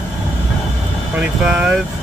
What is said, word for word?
twenty-five.